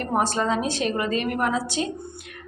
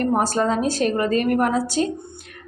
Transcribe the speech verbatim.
মশলাদানি, সেগুলো দিয়ে আমি বানাচ্ছি।